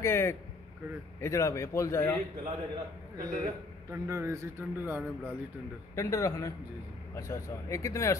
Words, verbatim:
के ये जड़ा एप्पल जाया गला जड़ा टंडर टंडर ऐसी टंडर आने बड़ाली टंडर टंडर रहने जी जी अच्छा अच्छा ये कितने